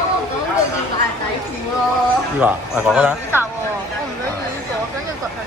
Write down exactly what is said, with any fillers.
我講嘅要買底褲咯。呢個，喂，講講睇。複雜喎，我唔想短咗，想要實